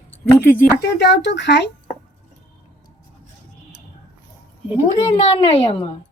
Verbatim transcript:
রুটি দিয়ে দাও তো খাই। ঘুরে না নাই আমার